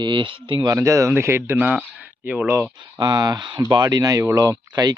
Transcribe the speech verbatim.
thing வரைஞ்சி அதை வந்து ஹெட்டுனா எவ்வளோ, பாடினா எவ்வளோ, கை